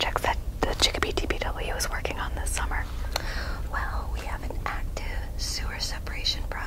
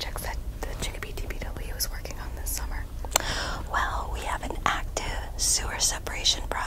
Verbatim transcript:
projects that the Chicopee D P W is working on this summer. Well, we have an active sewer separation project